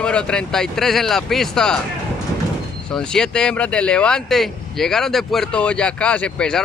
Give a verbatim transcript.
Número treinta y tres en la pista. Son siete hembras del Levante. Llegaron de Puerto Boyacá, se pesaron.